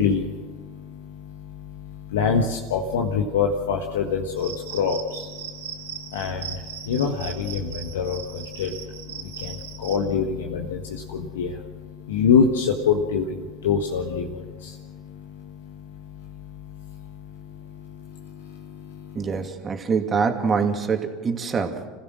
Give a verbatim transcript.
Really, plants often recover faster than soil's crops. And you know, having a mentor or constraint we can call during emergencies could be a huge support during those early months. Yes, actually, that mindset itself